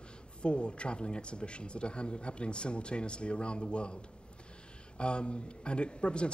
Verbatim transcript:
four travelling exhibitions that are happening simultaneously around the world. Um, and it represents